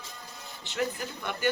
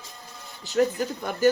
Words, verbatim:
شويه الزيت الارضيه